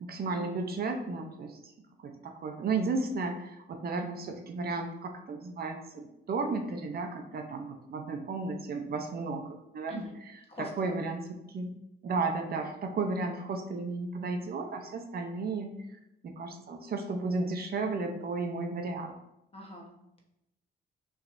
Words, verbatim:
Максимальный бюджет, да, то есть какой-то такой. Ну, единственное, вот, наверное, все-таки вариант, как это называется, дормитори, да, когда там вот в одной комнате вас много. Вот, наверное, Мгм. такой Хостел. вариант все-таки. Да, да, да, такой вариант в хостеле мне не подойдет, а все остальные, мне кажется, вот все, что будет дешевле, то и мой вариант. Ага.